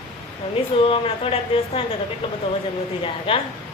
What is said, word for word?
નીસુ હમણાં થોડાક દિવસ થાય ને તો કેટલો બધો વજન વધી જાય. કા